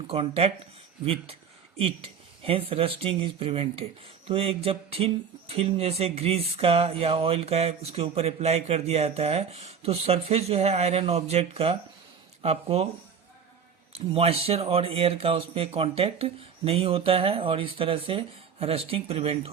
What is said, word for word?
contact with it, hence rusting is prevented. तो एक जब थिन फिल्म जैसे ग्रीस का या ऑयल का उसके ऊपर अप्लाई कर दिया जाता है तो सरफेस जो है आयरन ऑब्जेक्ट का आपको मॉइस्चर और एयर का उस पर कॉन्टैक्ट नहीं होता है और इस तरह से रस्टिंग प्रिवेंट